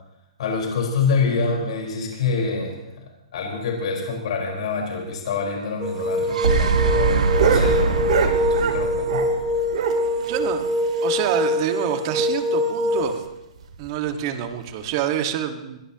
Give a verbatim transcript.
A los costos de vida, me dices que algo que puedes comprar en Nueva York está valiendo lo mismo en Argentina que en Brasil. ¿Me puedes explicar un poco? Yo no, o sea, de nuevo, hasta cierto punto no lo entiendo mucho. O sea, debe ser